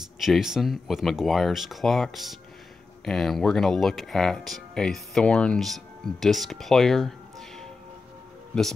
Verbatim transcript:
Jason with Meguiar's Clocks, and we're going to look at a Thorns disc player. This